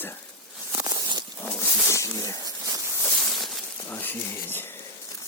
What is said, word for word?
Так. А вот здесь офигеть.